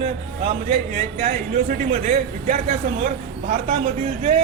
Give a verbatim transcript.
म्हणजे त्या युनिव्हर्सिटीमध्ये विद्यार्थ्यांसमोर भारतामधील जे